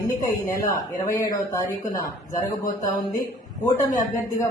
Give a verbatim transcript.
ఎన్నిక ఈ నెల ఇరవై ఏడవ తారీఖున జరగబోతా ఉంది. కూటమి అభ్యర్థిగా